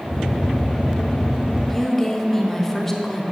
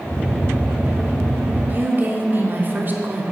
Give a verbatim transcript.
You gave me my first glimpse.